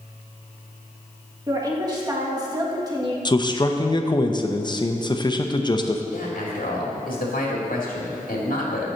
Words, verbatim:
Your English style still continues. So striking a coincidence seemed sufficient to justify. That, after all, is the vital question, and not what